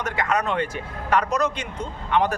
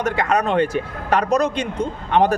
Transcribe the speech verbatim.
আমাদেরকে হারানো হয়েছে, তারপরেও কিন্তু আমাদের